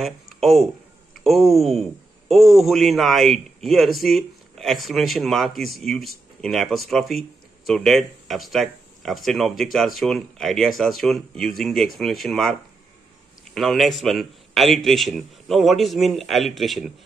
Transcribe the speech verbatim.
Oh, oh, oh, holy night. Here, see, exclamation mark is used in apostrophe. So that abstract, absent objects are shown, ideas are shown using the exclamation mark. Now next one, alliteration. Now what is mean alliteration?